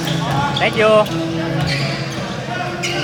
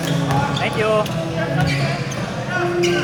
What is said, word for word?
Thank you.